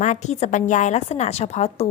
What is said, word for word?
สามารถที่จะบรรยายลักษณะเฉพาะตัว